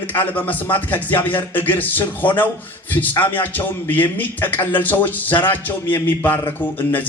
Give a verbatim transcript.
ቃል በመስማት ከእግዚአብሔር እግር ስር ሆነው ፍጻሜያቸውም የሚጠቀለል ሰዎች ዘራቸውም የሚባረኩ እነዚህ